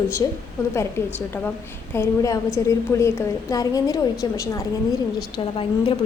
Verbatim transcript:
ഒഴിച്ച് ഒന്ന് പുരട്ടി വെച്ചു കേട്ടോ. അപ്പം തൈരും കൂടി ആകുമ്പോൾ ചെറിയൊരു പുളിയൊക്കെ വരും. നാരങ്ങാനീര് ഒഴിക്കാം, പക്ഷേ നാരങ്ങാനീര് എനിക്കിഷ്ടമല്ല, ഭയങ്കര